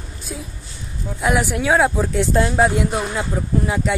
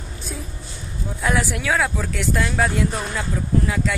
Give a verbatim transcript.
Sí, a la señora porque está invadiendo una, una calle.